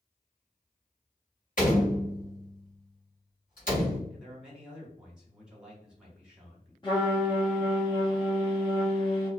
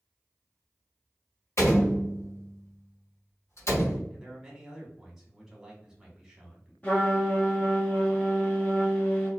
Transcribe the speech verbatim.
And there are many other points in which a likeness might be shown.